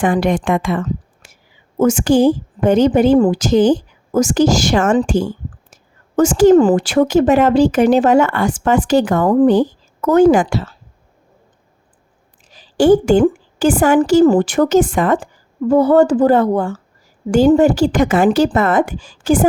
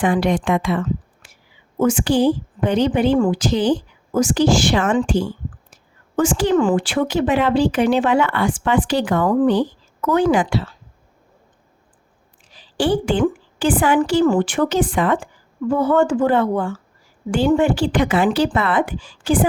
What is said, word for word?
स्थान रहता था। उसकी बड़ी बड़ी मूँछें उसकी शान थी। उसकी मूँछों की बराबरी करने वाला आसपास के गाँव में कोई न था। एक दिन किसान की मूँछों के साथ बहुत बुरा हुआ। दिन भर की थकान के बाद किसान